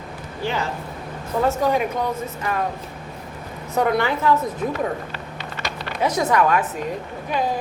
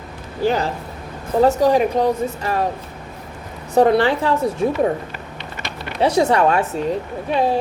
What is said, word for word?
Yeah. So let's go ahead and close this out. So the ninth house is Jupiter. That's just how I see it. Okay.